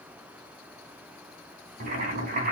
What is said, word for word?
(no speech)